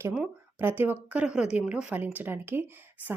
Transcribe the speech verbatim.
వాక్యము ప్రతి ఒక్కరి హృదయంలో ఫలించడానికి